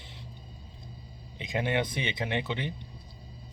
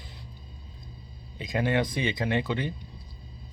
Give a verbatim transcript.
এখানে আসি, এখানে করি।